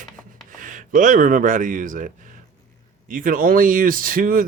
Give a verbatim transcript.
But I remember how to use it. You can only use two of